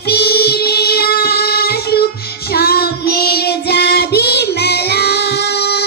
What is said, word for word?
ফিরে আসুক স্বপ্নের জাদি মেলা।